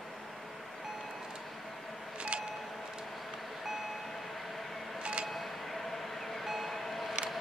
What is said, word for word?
(no speech)